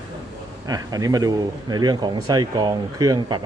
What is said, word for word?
อ่ะคราวนี้มาดูในเรื่องของไส้กรองเครื่องปรับ